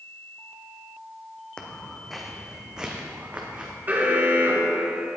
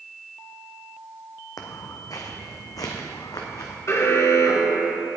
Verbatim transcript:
(no speech)